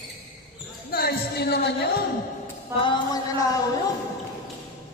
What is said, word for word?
Nice din naman yun. Pangan na lao yun.